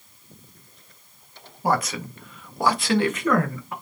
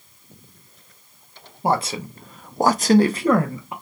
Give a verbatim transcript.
Watson, Watson, if you're an